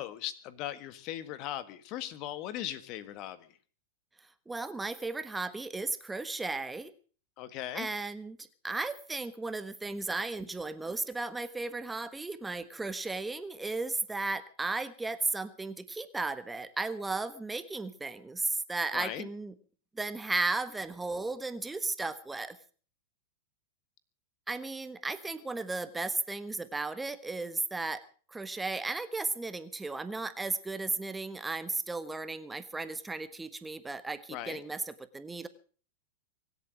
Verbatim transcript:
Most about your favorite hobby. First of all, what is your favorite hobby? Well, my favorite hobby is crochet. Okay. And I think one of the things I enjoy most about my favorite hobby, my crocheting, is that I get something to keep out of it. I love making things that I Right. can then have and hold and do stuff with. I mean, I think one of the best things about it is that crochet and I guess knitting too. I'm not as good as knitting. I'm still learning. My friend is trying to teach me, but I keep Right. getting messed up with the needle.